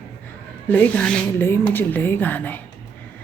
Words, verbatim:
लय घाण आहे, लय म्हणजे लय घाण आहे.